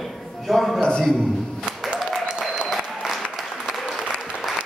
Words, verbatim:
Jorge Brasil.